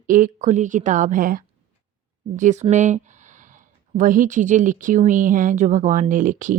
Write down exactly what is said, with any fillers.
एक खुली किताब है जिसमें वही चीज़ें लिखी हुई हैं जो भगवान ने लिखी।